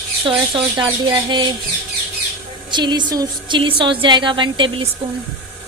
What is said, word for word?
Soya sauce डाल दिया है, चिली सॉस चिली सॉस जाएगा वन टेबल स्पून।